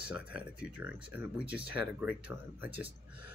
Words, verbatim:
I've had a few drinks, and we just had a great time. I just,